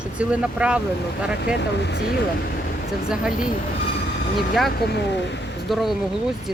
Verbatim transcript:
що ціленаправленно та ракета летіла, це взагалі ні в якому здоровому глузді